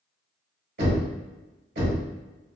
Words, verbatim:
(no speech)